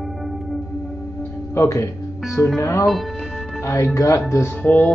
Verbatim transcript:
Okay, so now I got this whole